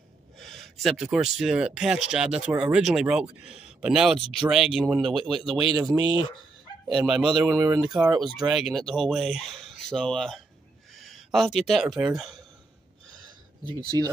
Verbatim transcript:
Except, of course, the patch job, that's where it originally broke. But now it's dragging when the, the weight of me and my mother, when we were in the car, it was dragging it the whole way. So, uh, I'll have to get that repaired. As you can see, the